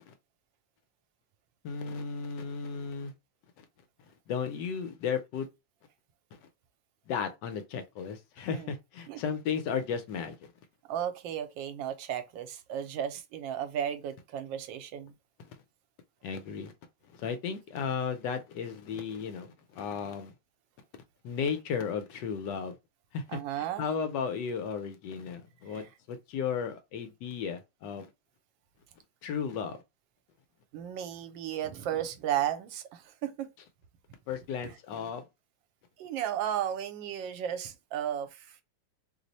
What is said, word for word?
Hmm, don't you dare put that on the checklist. Some things are just magic. Okay, okay, no checklist. Uh, just, you know, a very good conversation. I agree. So I think uh, that is the you know um, nature of true love. Uh-huh. How about you, uh, Regina? What's what's your idea of true love? Maybe at first glance, First glance of you know, uh, when you just uh,